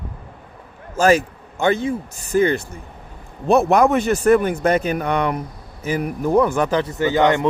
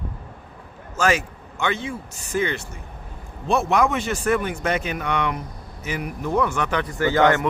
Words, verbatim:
Like, are you seriously? What? Why was your siblings back in um in New Orleans? I thought you said because y'all had moved.